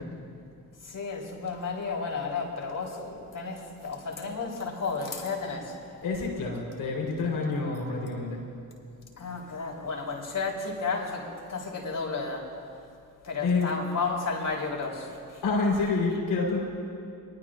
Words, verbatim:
Sí, el Super Mario, bueno, ahora, pero vos tenés, o sea, tenés vos de ser joven, ¿qué edad tenés? Eh, sí, claro, de veintitrés años prácticamente. Ah, claro. Bueno, cuando yo era chica, yo casi que te doblo de edad. Pero eh... está, vamos al Mario Bros. Ah, ¿en serio? ¿Qué edad?